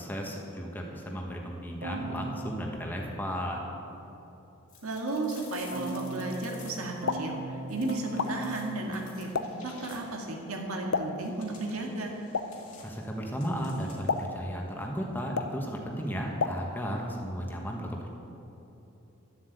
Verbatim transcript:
akses, juga bisa memberi pembimbingan langsung dan relevan. Lalu supaya kelompok belajar usaha kecil ini bisa bertahan dan aktif, faktor apa sih yang paling penting untuk dijaga? Rasa kebersamaan dan saling percaya antar anggota itu sangat penting ya, agar semua nyaman berkembang.